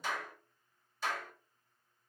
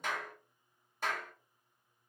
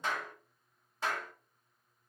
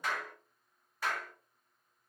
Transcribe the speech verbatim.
(no speech)